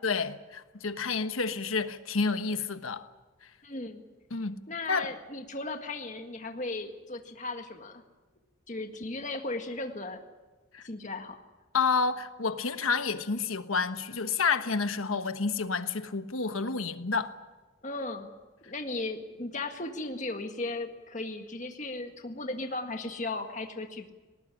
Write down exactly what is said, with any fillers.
对，我觉得攀岩确实是挺有意思的。嗯，嗯，那你除了攀岩，你还会做其他的什么？就是体育类或者是任何兴趣爱好？呃，我平常也挺喜欢去，就夏天的时候，我挺喜欢去徒步和露营的。嗯，那你你家附近就有一些可以直接去徒步的地方，还是需要开车去？